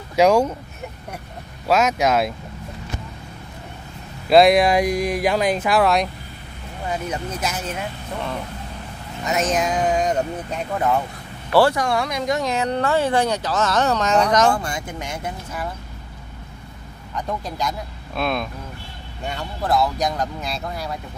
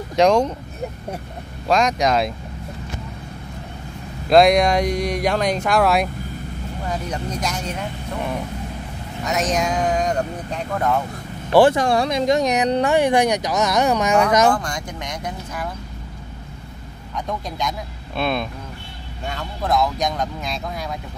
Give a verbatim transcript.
chú quá trời. Rồi dạo này sao rồi? Đi lụm Nha Trai vậy đó. Ờ. Ở đây lụm Nha Trai có đồ. Ủa sao hổm em cứ nghe anh nói thuê nhà trọ ở mà có, sao? Có mà trên mẹ trên xa lắm. Ở Tuốt trên Trạnh á. Ừ. Ừ. Mà không có đồ chân lụm ngày có hai ba chục.